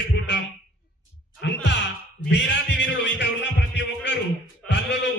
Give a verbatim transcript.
అంతా వీరాది వీరులు ఇక్కడ ఉన్న ప్రతి ఒక్కరు తల్లులు